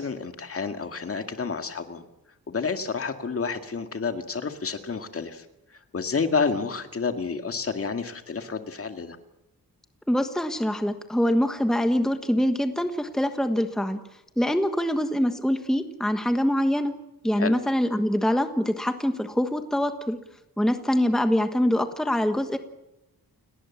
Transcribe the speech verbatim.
مثلا امتحان أو خناقة كده مع أصحابهم، وبلاقي الصراحة كل واحد فيهم كده بيتصرف بشكل مختلف. وإزاي بقى المخ كده بيأثر يعني في اختلاف رد فعل ده؟ بص هشرح لك. هو المخ بقى ليه دور كبير جدا في اختلاف رد الفعل، لأن كل جزء مسؤول فيه عن حاجة معينة. يعني حلو. مثلا الأميجدالة بتتحكم في الخوف والتوتر، وناس تانية بقى بيعتمدوا أكتر على الجزء